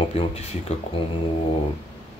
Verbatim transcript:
um peão que fica como